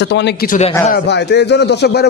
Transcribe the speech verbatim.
তো অনেক কিছু দেখা। হ্যাঁ ভাই, তো এই জন্য দর্শক ভাই